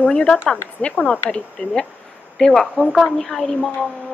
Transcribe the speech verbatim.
導入だったんですね、この辺りってね。では本館に入ります。